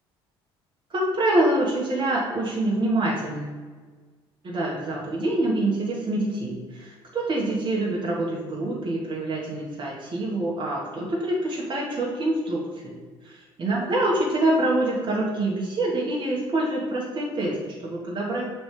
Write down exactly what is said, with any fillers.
Как правило, учителя очень внимательно наблюдают за поведением и интересами детей. Кто-то из детей любит работать в группе и проявлять инициативу, а кто-то предпочитает четкие инструкции. Иногда учителя проводят короткие беседы или используют простые тесты, чтобы подобрать